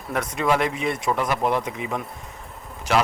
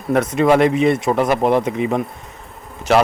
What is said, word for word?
nursery वाले भी ये छोटा सा पौधा तकरीबन पचास